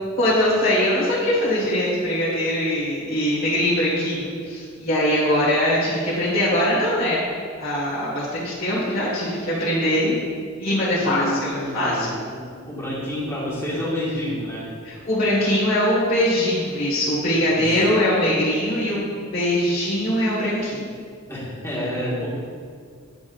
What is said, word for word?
Quando eu saí, eu não sabia fazer direito brigadeiro e, e negrinho e branquinho. E aí agora eu tive que aprender. Agora não, né? Há bastante tempo já tive que aprender. E, mas é fácil, é fácil. O branquinho para vocês é o beijinho, né? O branquinho é o beijinho, isso. O brigadeiro é o negrinho e o beijinho é o branquinho. É,